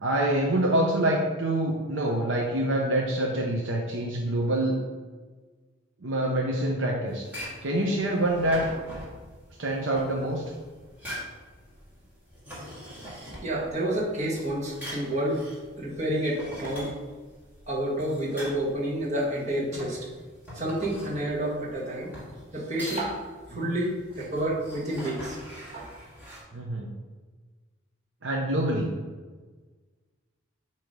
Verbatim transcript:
I would also like to know, like you have led surgeries that changed global uh, medicine practice. Can you share one that stands out the most? Yeah, there was a case once involved repairing a torn aorta without opening the entire chest. Something unheard of at the time. The patient fully recovered within weeks. Mhm. And globally,